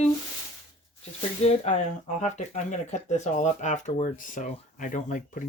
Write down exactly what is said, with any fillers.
which is pretty good. I, I'll have to, I'm going to cut this all up afterwards, so I don't like putting